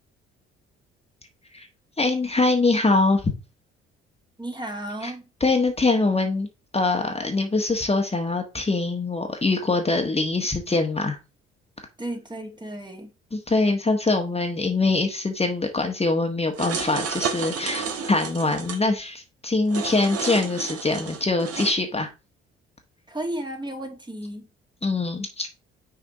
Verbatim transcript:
哎，嗨，你好。你好。对，那天我们呃，你不是说想要听我遇过的灵异事件吗？对对对。对，上次我们因为时间的关系，我们没有办法就是谈完。那今天既然有时间，我们就继续吧。可以啊，没有问题。嗯，